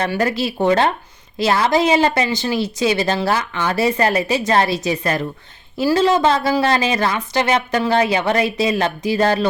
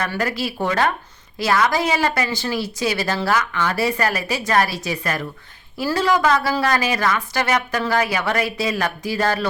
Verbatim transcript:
అందరికీ కూడా యాభై ఏళ్ల పెన్షన్ ఇచ్చే విధంగా ఆదేశాలు అయితే జారీ చేశారు. ఇందులో భాగంగానే రాష్ట్ర వ్యాప్తంగా ఎవరైతే లబ్ధిదారులు